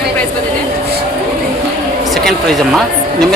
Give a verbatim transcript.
Price ಬಂದಿದೆ. Second prize ಅಮ್ಮ. ನಿಮ್ಮ